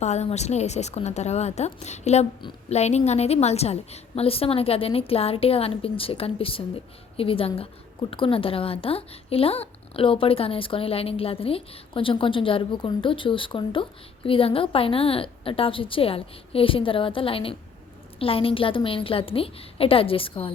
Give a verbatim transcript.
పాదం వరుసలో వేసేసుకున్న తర్వాత ఇలా లైనింగ్ అనేది మలచాలి. మలిస్తే మనకి అదన్నీ క్లారిటీగా కనిపించి కనిపిస్తుంది. ఈ విధంగా కుట్టుకున్న తర్వాత ఇలా లోపలికి అనేసుకొని లైనింగ్ క్లాత్ని కొంచెం కొంచెం జరుపుకుంటూ చూసుకుంటూ ఈ విధంగా పైన టాప్ స్టిచ్ చేయాలి. వేసిన తర్వాత లైనింగ్ లైనింగ్ క్లాత్ మెయిన్ క్లాత్ని అటాచ్ చేసుకోవాలి.